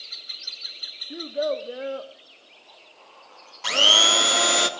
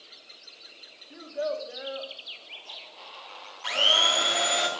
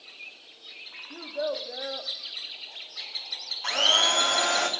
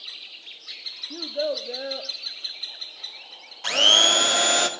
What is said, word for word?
You go, girl.